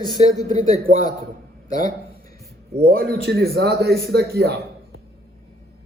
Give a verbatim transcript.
cento e trinta e quatro, tá? O óleo utilizado é esse daqui, ó.